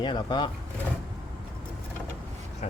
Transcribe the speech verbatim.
เนี่ยเราก็ขัน